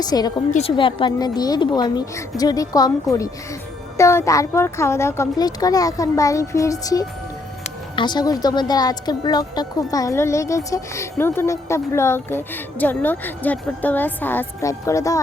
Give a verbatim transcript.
সেরকম কিছু ব্যাপার না, দিয়ে দেবো আমি যদি কম করি। তো তারপর খাওয়া দাওয়া কমপ্লিট করে এখন বাড়ি ফিরছি। আশা করি তোমাদের আজকের ব্লগটা খুব ভালো লেগেছে। নতুন একটা ব্লগের জন্য ঝটপট তোমরা সাবস্ক্রাইব করে দাও।